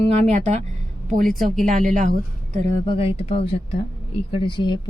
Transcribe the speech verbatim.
आम्ही आता पोलीस चौकीला आलेलो आहोत. तर बघा इथं पाहू शकता इकडचे हे